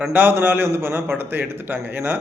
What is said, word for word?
ரெண்டாவது நாளே வந்து பார்த்தீங்கன்னா படத்தை எடுத்துட்டாங்க. ஏன்னா